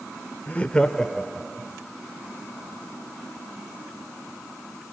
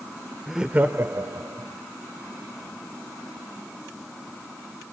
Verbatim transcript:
(no speech)